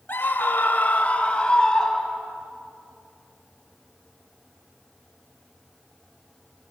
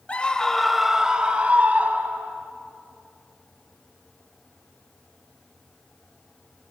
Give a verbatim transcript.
(no speech)